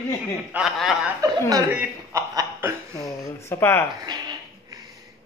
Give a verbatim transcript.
Oh, isa pa.